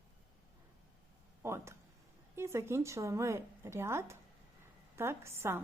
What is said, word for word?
От. І закінчили ми ряд так само.